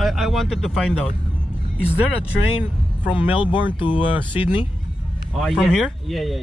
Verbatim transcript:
I, I wanted to find out, is there a train from Melbourne to uh, Sydney? Uh, from yeah. here? Yeah, yeah.